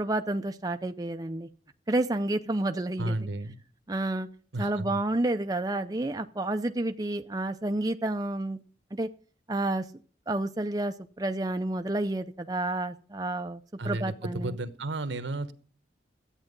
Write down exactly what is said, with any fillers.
సుప్రభాతంతో start అయిపోయేదండి. అక్కడే సంగీతం ఆ! మొదలయ్యేది. అండి. ఆ! చాలా బావుండేది కదా! అది. ఆ పాజిటివిటీ, ఆ సంగీతం అంటే ఆహ్, సు కౌసల్య, సుప్రజ అని మొదలయ్యేది కదా! ఆహ్, అదే అండి. పొద్దు సుప్రభాతాన్ని. పొద్దున్న ఆ! నేను